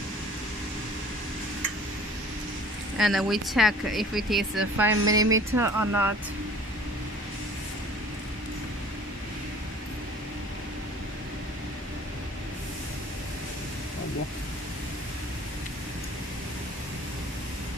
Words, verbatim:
and we check if it is five millimeter or not.